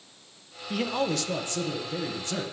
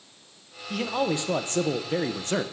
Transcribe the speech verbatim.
He had always thought Sybil very reserved.